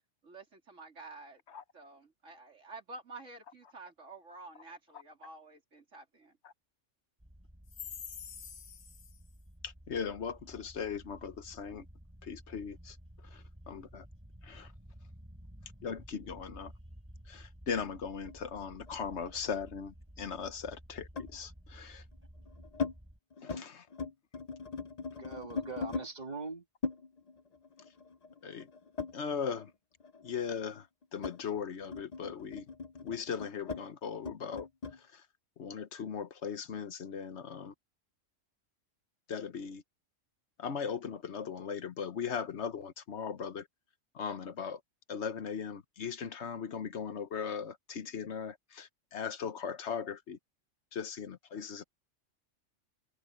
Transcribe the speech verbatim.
listen to my guides. So I, I, I bumped my head a few times, but overall, naturally, I've always been tapped in. Yeah, and welcome to the stage, my brother Saint. Peace, peace. I'm back. Y'all can keep going now. Then I'm gonna go into um the karma of Saturn and uh Sagittarius. Good, what's good? I missed the room. Hey, uh, yeah, the majority of it, but we we still in here. We're gonna go over about one or two more placements, and then um that'll be. I might open up another one later, but we have another one tomorrow, brother. Um, at about eleven a m Eastern time, we're gonna be going over uh T T and I astrocartography, just seeing the places.